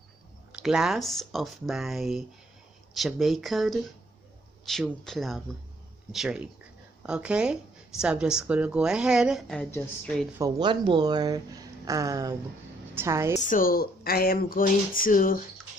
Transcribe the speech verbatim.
glass of my Jamaican June plum drink. Okay, so I'm just gonna go ahead and just strain for one more um time. So I am going to